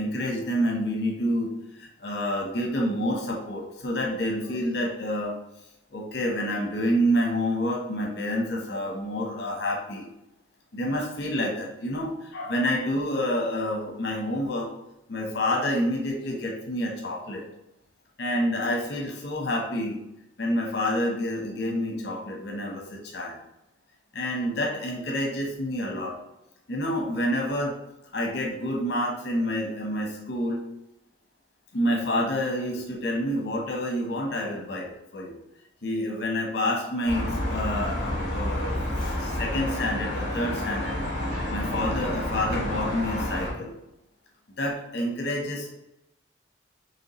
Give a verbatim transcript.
encourage them, and we need to uh, give them more support so that they'll feel that uh, okay, when I'm doing my homework, my parents is uh, more uh, happy. They must feel like that, you know. When I do uh, uh, my homework, my father immediately gets me a chocolate, and I feel so happy when my father gave, gave me chocolate when I was a child, and that encourages me a lot. You know, whenever I get good marks in my in my school, my father used to tell me, whatever you want, I will buy for you. He, when I passed my uh, uh, second standard or third standard, my father father bought me a cycle. That encourages